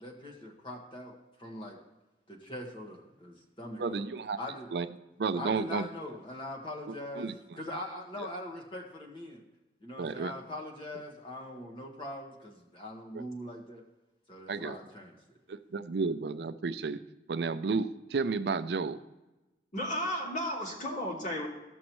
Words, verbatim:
that picture cropped out from like the chest or the, the stomach. Brother, you don't have I to just, explain. Brother, I don't. I know, and I apologize because I, I know out of respect for the men. You know, right, right. I apologize. I don't want no problems because I don't move like that. So that's I why I changed it. That's good, brother. I appreciate it. But now, Blue, tell me about Joel. No, uh, no, come on, Taylor.